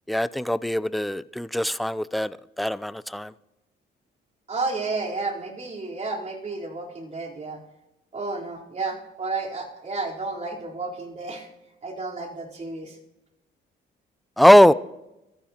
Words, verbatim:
Yeah, I think I'll be able to do just fine with that that amount of time. Oh yeah, yeah, maybe yeah, maybe The Walking Dead. Yeah. Oh no, yeah, but I uh, yeah, I don't like The Walking Dead. I don't like that series. Oh,